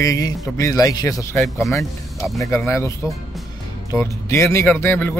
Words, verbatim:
तो please like share subscribe comment आपने करना है दोस्तों। तो देर नहीं करते हैं बिल्कुल।